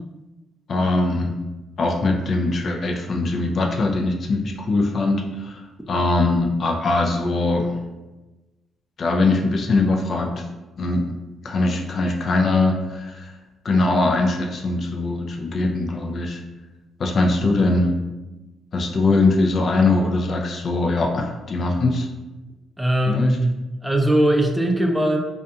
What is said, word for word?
Ähm, auch mit dem Trade von Jimmy Butler, den ich ziemlich cool fand. Ähm, aber so, da bin ich ein bisschen überfragt. Hm, Kann ich, kann ich keine genaue Einschätzung zu, zu geben, glaube ich. Was meinst du denn? Hast du irgendwie so eine, wo du sagst, so, ja, die machen's vielleicht? Ähm, also ich denke mal,